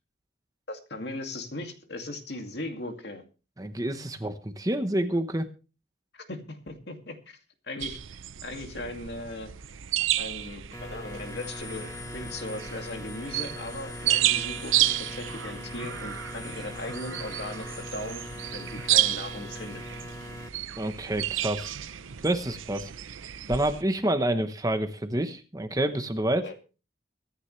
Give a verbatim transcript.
Das Kamel ist es nicht, es ist die Seegurke. Eigentlich ist es überhaupt ein Tier, eine Seegurke? eigentlich, eigentlich ein, äh, ein, ein Vegetable, klingt so, als wäre es ein Gemüse, aber nein, die Seegurke ist tatsächlich ein Tier und kann ihre eigenen Organe verdauen, wenn sie keine Nahrung findet. Okay, krass. Das ist krass. Dann habe ich mal eine Frage für dich. Okay, bist du bereit?